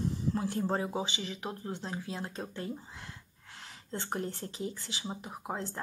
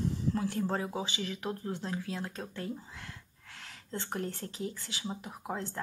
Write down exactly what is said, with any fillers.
Muito embora eu goste de todos os da Nivea que eu tenho, eu escolhi esse aqui, que se chama Turquoise da